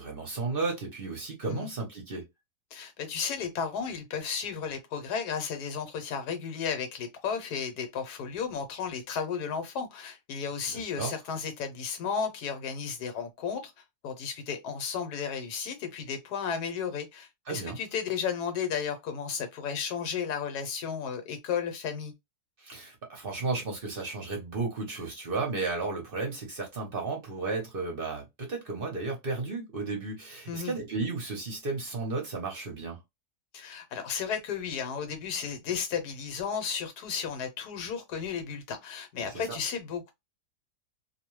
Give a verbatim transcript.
Vraiment sans notes et puis aussi comment Mmh. s'impliquer? Bah, tu sais, les parents, ils peuvent suivre les progrès grâce à des entretiens réguliers avec les profs et des portfolios montrant les travaux de l'enfant. Il y a aussi euh, D'accord. certains établissements qui organisent des rencontres pour discuter ensemble des réussites et puis des points à améliorer. Très Est-ce que bien. tu t'es déjà demandé d'ailleurs comment ça pourrait changer la relation euh, école-famille? Bah, franchement, je pense que ça changerait beaucoup de choses, tu vois? Mais alors le problème, c'est que certains parents pourraient être, heu, bah, peut-être comme moi d'ailleurs, perdus au début. Est-ce qu'il y a des pays où ce système sans notes, ça marche bien? Alors c'est vrai que oui, hein, au début c'est déstabilisant, surtout si on a toujours connu les bulletins. Mais C'est après, tu ça? sais, beaucoup